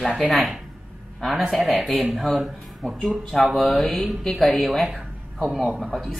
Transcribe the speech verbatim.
là cây này. Đó, nó sẽ rẻ tiền hơn một chút so với cái cây e o ét không một mà có chữ